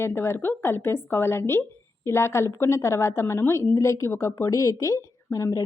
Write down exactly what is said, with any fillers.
ఇంతవరకు కలిపేసుకోవాలండి. ఇలా కలుపుకున్న తర్వాత మనము ఇందులోకి ఒక పొడి అయితే మనం రెడీ